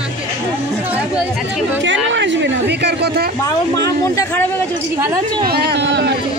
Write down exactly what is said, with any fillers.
কেন আসবে না? বেকার কথা। মা মনটা খারাপ হয়ে গেছে। দিদি ভালো আছো?